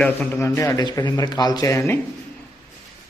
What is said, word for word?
అవుతుంటుందండి. ఆ డిస్ప్లే నెంబర్కి కాల్ చేయండి.